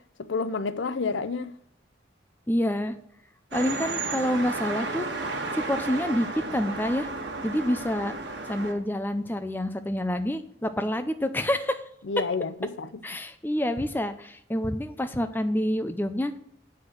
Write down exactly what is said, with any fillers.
sepuluh menit lah jaraknya. Iya, paling kan kalau nggak salah tuh si porsinya dikit kan Kak ya, jadi bisa sambil jalan cari yang satunya lagi, lapar lagi tuh Kak. Iya, iya bisa. Iya bisa, yang penting pas makan di Yuk Jomnya